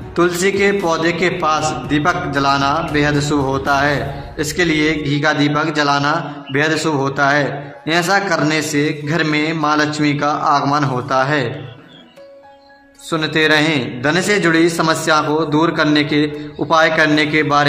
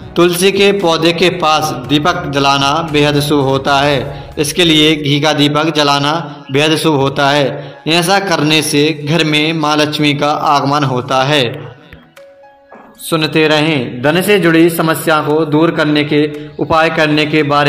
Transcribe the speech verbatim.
तुलसी के पौधे के पास दीपक जलाना बेहद शुभ होता है। इसके लिए घी का दीपक जलाना बेहद शुभ होता है। ऐसा करने से घर में माँ लक्ष्मी का आगमन होता है। सुनते रहें। धन से जुड़ी समस्या को दूर करने के उपाय करने के बारे